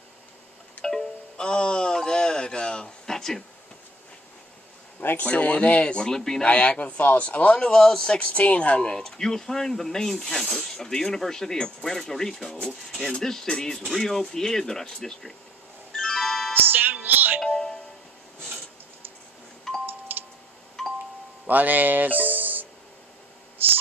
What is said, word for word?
Oh, there we go. That's it. Actually, it is. What'll it be now? Niagara Falls. I'm on the road sixteen hundred. You'll find the main campus of the University of Puerto Rico in this city's Rio Piedras district. San Juan. What is...